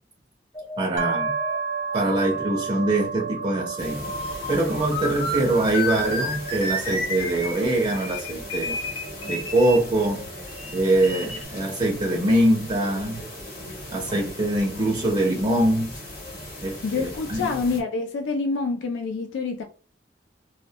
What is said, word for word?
para, para la distribución de este tipo de aceite. Pero como te refiero, hay varios, el aceite de orégano, el aceite de coco, eh, el aceite de menta, aceite de incluso de limón. Yo he Este, escuchado, mira, de ese de limón que me dijiste ahorita,